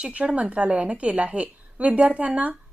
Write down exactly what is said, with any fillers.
शिक्षण मंत्रालयाने केलं आहे. विद्यार्थ्यांना